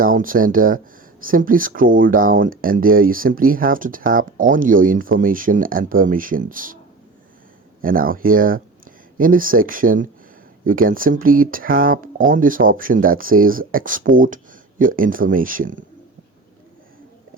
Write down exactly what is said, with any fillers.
Sound Center, simply scroll down and there you simply have to tap on your information and permissions. And now here in this section you can simply tap on this option that says export your information.